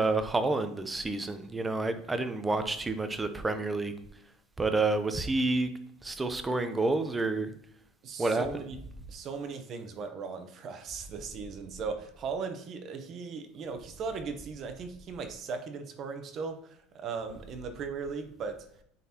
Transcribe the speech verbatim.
uh, Haaland this season? You know, I, I didn't watch too much of the Premier League, but uh, was he still scoring goals, or what so happened? Many, so many things went wrong for us this season. So Haaland, he he, you know, he still had a good season. I think he came like second in scoring still um, in the Premier League, but